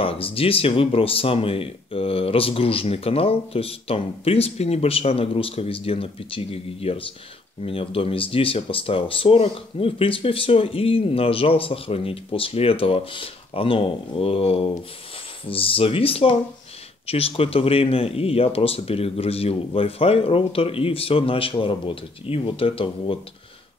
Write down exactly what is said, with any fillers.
Так, здесь я выбрал самый э, разгруженный канал, то есть там в принципе небольшая нагрузка везде на пять гигагерц у меня в доме. Здесь я поставил сорок, ну и в принципе все, и нажал сохранить. После этого оно э, зависло через какое-то время, и я просто перегрузил Wi-Fi роутер, и все начало работать. И вот это вот